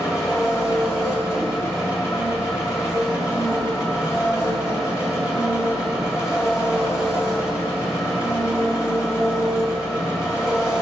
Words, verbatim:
(no speech)